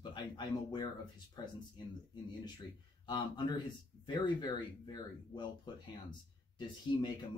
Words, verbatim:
but I, I'm aware of his presence in the, in the industry. Um, under his very, very, very well put hands, does he make a